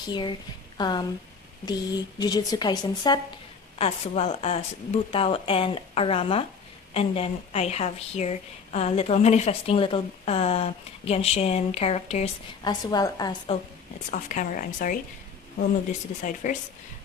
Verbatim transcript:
here um, the Jujutsu Kaisen set, as well as Butao and Arama. And then I have here uh, little manifesting little uh, Genshin characters, as well as, oh, it's off camera, I'm sorry. We'll move this to the side first.